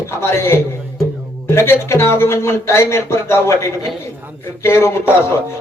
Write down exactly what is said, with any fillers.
हमारे लगेच के नाव टाइम पर गाव वाटे के केरो मुतासो